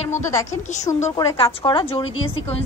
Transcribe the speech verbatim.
এর মধ্যে দেখেন কি সুন্দর করে কাজ করা, জড়ি দিয়ে সিকোয়েন্স